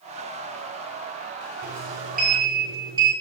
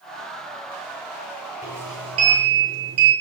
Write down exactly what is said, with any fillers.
(no speech)